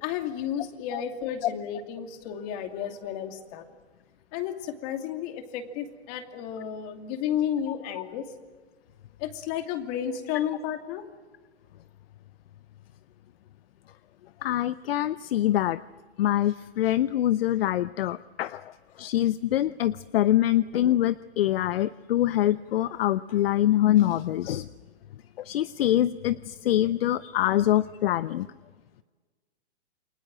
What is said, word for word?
I have used A I for generating story ideas when I'm stuck, and it's surprisingly effective at uh, giving me new angles. It's like a brainstorming partner. I can see that. My friend who's a writer, she's been experimenting with A I to help her outline her novels. She says it saved her hours of planning.